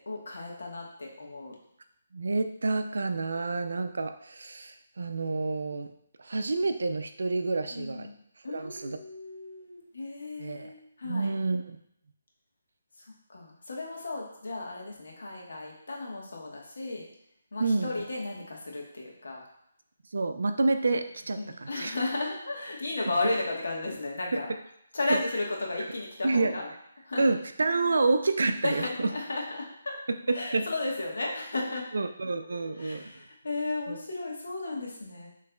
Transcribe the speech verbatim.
を変えたなって思う。寝たかな、なんか、あの、初めての一人暮らしがうフランスだっん。へえ、て、うはい。ん、そっか。それもそう、じゃああれですね、海外行ったのもそうだし、まあ一人うん、で何かするっていうか、そう、まとめてきちゃった感じ。いいのか悪いのかって感じですね。なんか、チャレンジすることが一気に来たいや、方が。うん、負担は大きかったよ。そうですよね。うんうんうんうん。えー、面白い。そうなんですね。